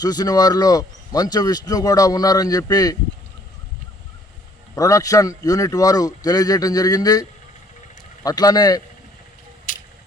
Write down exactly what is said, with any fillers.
చూసిన వారిలో మంచు విష్ణు కూడా ఉన్నారని చెప్పి ప్రొడక్షన్ యూనిట్ వారు తెలియజేయడం జరిగింది. అట్లానే